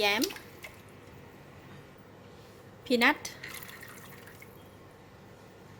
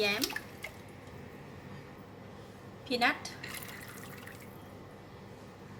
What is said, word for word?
yam, peanut,